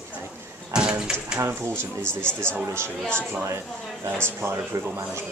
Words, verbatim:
Okay? And how important is this this whole issue of supplier uh, supplier approval management?